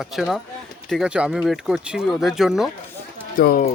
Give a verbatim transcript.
পাচ্ছে না, ঠিক আছে, আমি ওয়েট করছি ওদের জন্য। তো